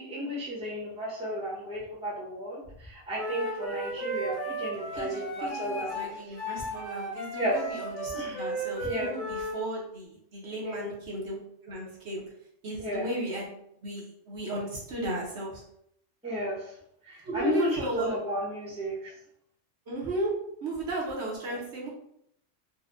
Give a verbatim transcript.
English is a universal language over the world. I think for Nigeria, pidgin is a Pidgin, universal Pidgin is like a language. universal language. It's the way Yes, we understood ourselves, yes, even before the the yes, layman came, the Westerners came. Is the way yes, we ac- we we understood ourselves. yes. So And moving even through a lot forward, of our musics. mm-hmm. Moving. That's what I was trying to say.